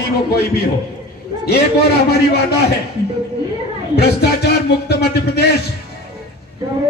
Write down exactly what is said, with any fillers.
वो कोई भी हो। एक और हमारी वादा है, भ्रष्टाचार मुक्त मध्य प्रदेश।